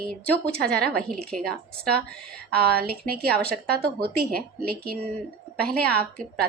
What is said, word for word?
जो पूछा जा रहा है वही लिखेगा। एक्स्ट्रा लिखने की आवश्यकता तो होती है, लेकिन पहले आपके